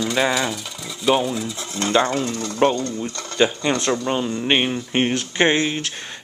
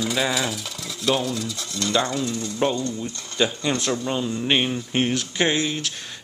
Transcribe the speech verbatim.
down, going down the road with the hamster running in his cage.